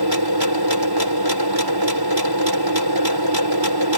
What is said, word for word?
(no speech)